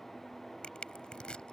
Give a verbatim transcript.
(no speech)